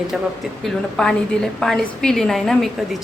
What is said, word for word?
याच्या बाबतीत पिलून पाणी दिले, पाणीच पिली नाही ना मी कधी.